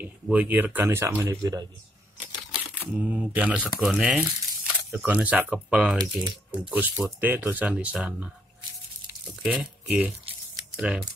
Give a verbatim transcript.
Mbok iki regane sakmene pira iki? Hmm, piano segone, segone sak kepel iki, bungkus putih tulisan di sana. Oke, iki ref.